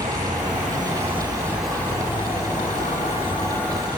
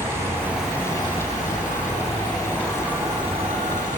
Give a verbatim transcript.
(no speech)